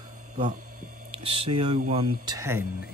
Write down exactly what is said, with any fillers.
but C O one ten